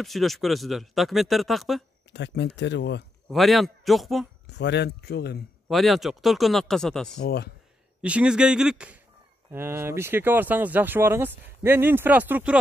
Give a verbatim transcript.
Süylöşüp görüyorsunuz. Dokumentleri tak mı? Dokumentleri o. Variant yok mu? Variant yok hem. Variant yok. Tolkonun hakkı satasız. O. İşinizge ilgilik. Ee, Bişkek'e varsanız, жақсы барыңыз. Men infrastruktura